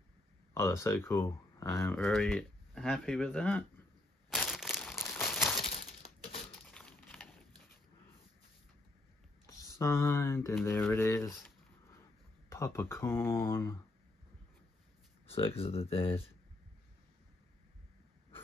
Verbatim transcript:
Oh, that's so cool. I'm very happy with that. Signed, and there it is. Popcorn. Circus of the Dead.